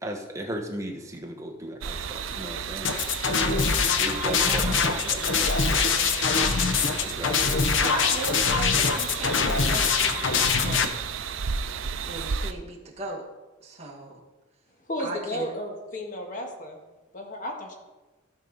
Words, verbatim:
as it hurts me to see them go through that kind of stuff. You know what I'm saying? Queen beat the GOAT, so who is the GOAT of female wrestling? But her, I thought she